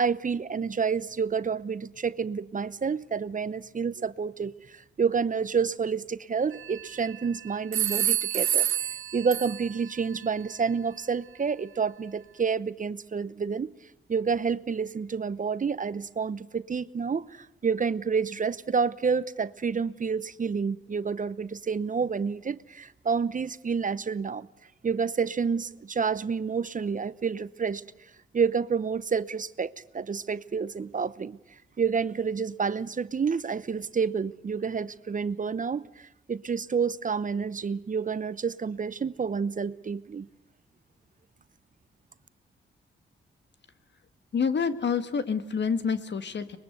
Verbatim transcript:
I feel energized. Yoga taught me to check in with myself. That awareness feels supportive. Yoga nurtures holistic health, it strengthens mind and body together. Yoga completely changed my understanding of self care. It taught me that care begins from within. Yoga helped me listen to my body. I respond to fatigue now. Yoga encouraged rest without guilt. That freedom feels healing. Yoga taught me to say no when needed. Boundaries feel natural now. Yoga sessions charge me emotionally. I feel refreshed. Yoga promotes self respect. That respect feels empowering. Yoga encourages balanced routines. I feel stable. Yoga helps prevent burnout. It restores calm energy. Yoga nurtures compassion for oneself deeply. Yoga also influenced my social